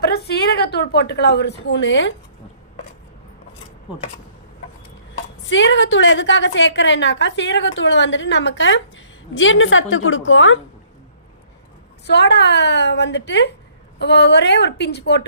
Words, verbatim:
அப்புறம் சீரகத்தூள் போட்டுக்கலாம் ஒரு ஸ்பூனு. சீரகத்தூள் எதுக்காக சேர்க்கிறேன்னாக்கா சீரகத்தூள் வந்துட்டு நமக்கு ஜீரண சத்து கொடுக்கும். சோடா வந்துட்டு ஒரே ஒரு பிஞ்சு போட்டு